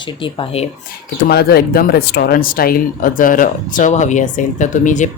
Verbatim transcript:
tip आहे की तुम्हाला जर एकदम रेस्टॉरंट स्टाईल जर चव हवी असेल तर तुम्ही जे